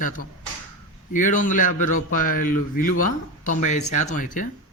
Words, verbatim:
శాతం ఏడు వందల యాభై రూపాయలు విలువ తొంభై ఐదు శాతం అయితే